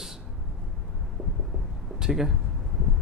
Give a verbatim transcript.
ठीक है।